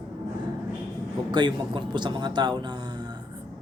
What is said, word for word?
Huwag kayong mag-confuse sa mga tao na